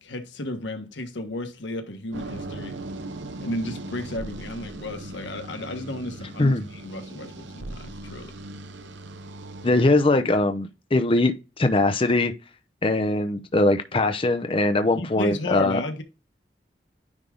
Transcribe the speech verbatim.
heads to the rim, takes the worst layup in human history, and then just breaks everything. I'm like, Russ, like I, I, I just don't understand Russell Westbrook sometimes, truly. Yeah, he has like um elite tenacity and uh, like passion, and at one He plays point, hard, uh, dog.